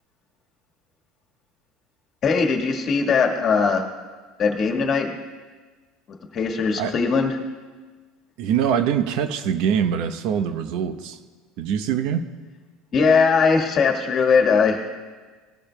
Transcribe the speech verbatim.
Hey, did you see that uh, that game tonight with the Pacers, I, Cleveland? you know, I didn't catch the game, but I saw the results. Did you see the game? Yeah, I sat through it. I